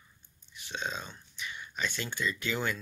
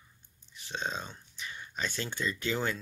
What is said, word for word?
So I think they're doing